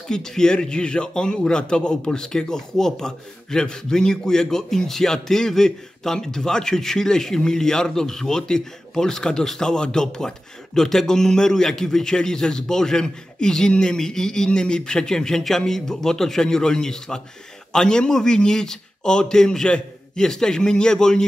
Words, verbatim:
twierdzi, że on uratował polskiego chłopa, że w wyniku jego inicjatywy tam dwa czy trzyleś miliardów złotych Polska dostała dopłat. Do tego numeru, jaki wycięli ze zbożem i z innymi, i innymi przedsięwzięciami w, w otoczeniu rolnictwa. A nie mówi nic o tym, że jesteśmy niewolnikami